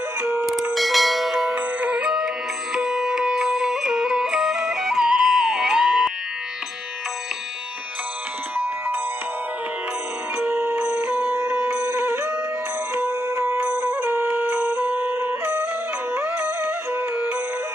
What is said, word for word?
(no speech)